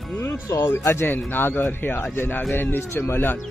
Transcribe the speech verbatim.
Hmm, so Ajay Nagar, yeah, Ajay Nagar and Nischay Malan.